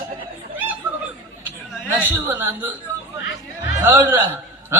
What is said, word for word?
ನಶೀಬ ನಂದು ನೋಡ್ರ